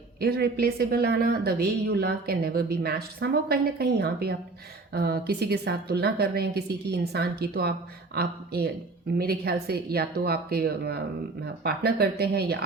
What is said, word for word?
Irreplaceable आना, the way you love can never be matched. Somehow कहीं ना कहीं यहाँ पे आप आ, किसी के साथ तुलना कर रहे हैं किसी की इंसान की, तो आप आप ए, मेरे ख्याल से या तो आपके पार्टनर करते हैं या